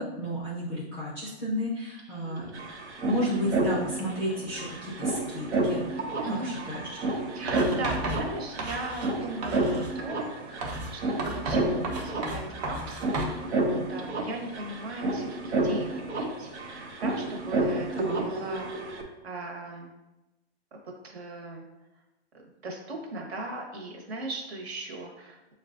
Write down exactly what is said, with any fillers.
но они были качественные. А, может быть, да, посмотреть еще какие-то скидки. Как считаешь? Да, ты знаешь, я думаю о том, что не всего хватит. Вот, а, я не понимаю все-таки, где их купить, так, чтобы это было а, вот э, доступно, да, и знаешь, что еще?